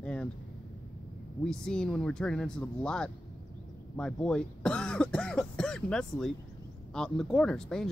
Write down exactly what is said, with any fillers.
And we seen when we were turning into the lot, my boy Nestle out in the corner, Spain